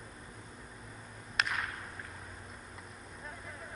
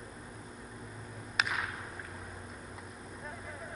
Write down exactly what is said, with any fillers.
(no speech)